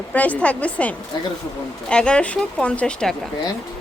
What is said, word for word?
Price থাকবে same এগারোশো পঞ্চাশ টাকা।